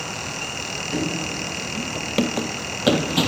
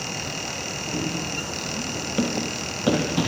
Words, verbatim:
(no speech)